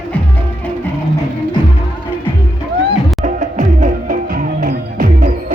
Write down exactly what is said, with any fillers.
(no speech)